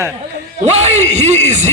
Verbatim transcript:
Why he is here?